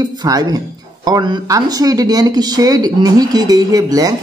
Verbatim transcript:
five है और unshielded यानी कि शेड नहीं की गई है ब्लैंक